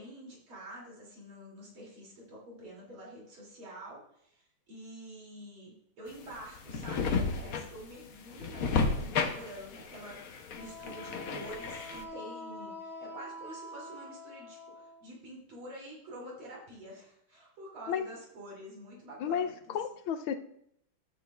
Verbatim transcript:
indicadas, assim, no, nos perfis que eu tô acompanhando pela rede social. E eu embarco, sabe? Eu mergulho procurando aquela mistura de cores que tem... É quase como se fosse uma mistura de, tipo, de pintura e cromoterapia, por causa Mas, das cores muito mas como bacana. que você